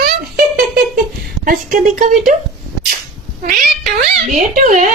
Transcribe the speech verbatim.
हंस के दिखा बेटू बेटू है।